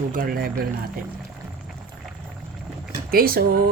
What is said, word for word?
sugar level natin. Okay, so